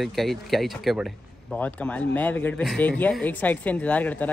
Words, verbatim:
क्या ही क्या ही छक्के पड़े, बहुत कमाल। मैं विकेट पे स्टे किया, एक साइड से इंतजार करता रहा